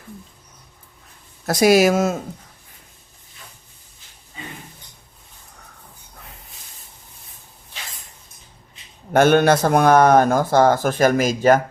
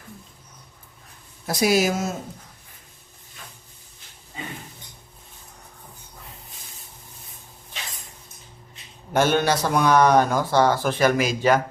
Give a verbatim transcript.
Kasi yung lalo na sa mga ano sa social media,